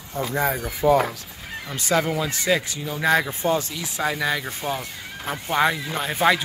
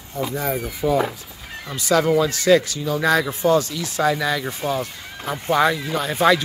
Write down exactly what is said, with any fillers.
of Niagara Falls. I'm seven one six, you know, Niagara Falls, East Side Niagara Falls. I'm, you know, if I